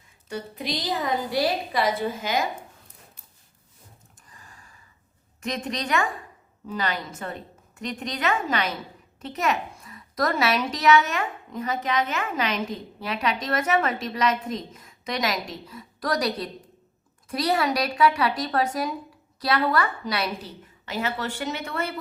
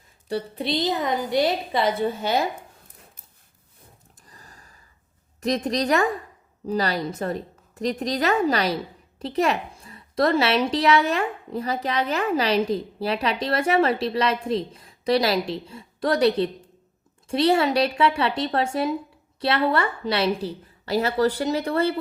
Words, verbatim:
तो तीन सौ का जो है थ्री थ्री जा नाइन, सॉरी थ्री थ्री जा नाइन, ठीक है। तो नाइन्टी आ गया, यहाँ क्या आ गया नाइन्टी, यहाँ थर्टी बचा मल्टीप्लाई थ्री तो ये नाइन्टी। तो देखिए तीन सौ का थर्टी परसेंट क्या हुआ नाइन्टी, और यहाँ क्वेश्चन में तो वही